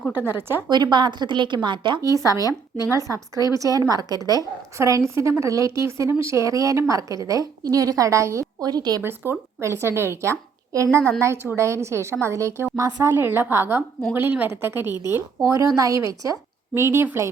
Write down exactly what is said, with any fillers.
കൂട്ട് നിറച്ച് ഒരു പാത്രത്തിലേക്ക് മാറ്റാം. ഈ സമയം നിങ്ങൾ സബ്സ്ക്രൈബ് ചെയ്യാൻ മറക്കരുത്. ഫ്രണ്ട്സിനും റിലേറ്റീവ്സിനും ഷെയർ ചെയ്യാനും മറക്കരുത്. ഇനി ഒരു കടായിൽ ഒരു ടേബിൾ സ്പൂൺ വെളിച്ചെണ്ണ ഒഴിക്കാം. എണ്ണ നന്നായി ചൂടായതിന് ശേഷം അതിലേക്ക് മസാലയുള്ള ഭാഗം മുകളിൽ വരത്തക്ക രീതിയിൽ ഓരോന്നായി വെച്ച് മീഡിയം ഫ്ലെയിം